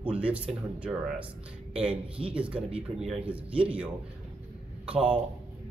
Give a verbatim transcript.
who lives in Honduras, and he is going to be premiering his video called